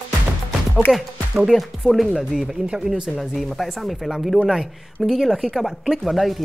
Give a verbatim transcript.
Ok, đầu tiên Folink là gì và Intel Unison là gì mà tại sao mình phải làm video này? Mình nghĩ là khi các bạn click vào đây thì